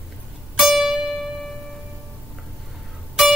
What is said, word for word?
(no speech)